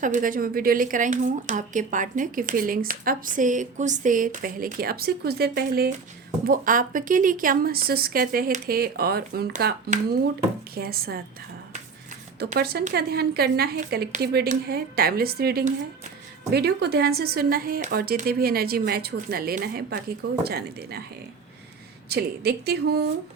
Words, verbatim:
अभी का जो मैं वीडियो लेकर आई हूँ आपके पार्टनर की फीलिंग्स अब से कुछ देर पहले की अब से कुछ देर पहले वो आपके लिए क्या महसूस कर रहे थे और उनका मूड कैसा था। तो पर्सन का ध्यान करना है। कलेक्टिव रीडिंग है, टाइमलेस रीडिंग है। वीडियो को ध्यान से सुनना है और जितनी भी एनर्जी मैच हो उतना लेना है, बाकी को जाने देना है। चलिए देखती हूँ।